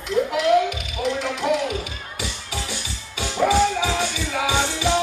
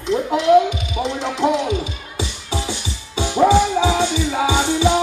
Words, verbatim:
We all, but we don't call. Well, la di la di la.